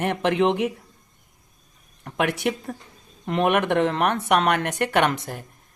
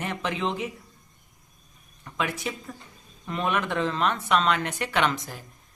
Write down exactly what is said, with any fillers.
हैं प्रायोगिक, प्रक्षिप्त, मोलर द्रव्यमान सामान्य से क्रमशः।